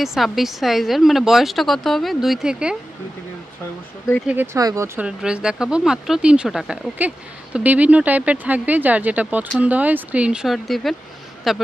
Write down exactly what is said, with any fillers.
ছাব্বিশ সাইজের, মানে বয়সটা কত হবে? দুই থেকে দুই থেকে ছয় বছরের ড্রেস দেখাবো মাত্র তিনশো টাকায়। ওকে, তো বিভিন্ন টাইপের থাকবে, যার যেটা পছন্দ হয় স্ক্রিনশট দিবেন।